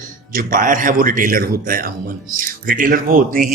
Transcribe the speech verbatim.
जो बायर है वो रिटेलर होता है अमूमन। रिटेलर वो होते हैं